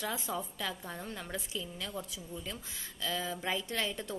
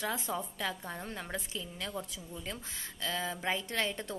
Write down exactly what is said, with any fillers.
extra soft ആക്കാനും നമ്മുടെ സ്കിന്നിനെ കുറച്ചും കൂടിയും ബ്രൈറ്റർ ആയിട്ട്